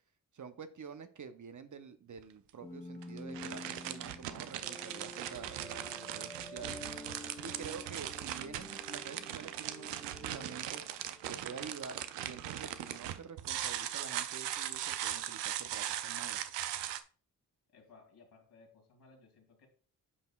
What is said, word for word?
Son cuestiones que vienen del, del propio sentido de que la gente no ha tomado responsabilidad de las redes sociales. Y creo que si bien las redes sociales tienen un fundamento que puede ayudar, entonces si no se responsabiliza a la gente de su uso, pueden utilizarse para cosas malas. Epa, y aparte de cosas malas, yo siento que